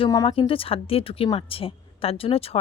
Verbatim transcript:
মামা কিন্তু ছাদ দিয়ে টুকি মারছে, তার জন্য ছড়া